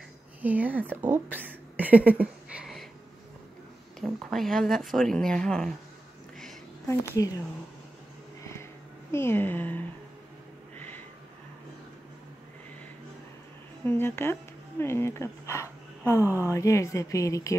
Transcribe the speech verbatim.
Yes, oops. Didn't quite have that footing there, huh? Thank you. Yeah. Look up, look up. Oh, there's a pretty girl.